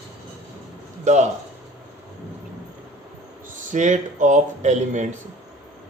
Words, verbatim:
The set of elements